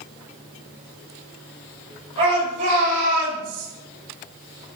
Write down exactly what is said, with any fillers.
Advance!